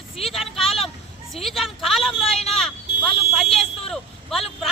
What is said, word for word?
season కాలం season కాలంలో అయినా వాళ్ళు పనిచేస్తున్నారు వాళ్ళు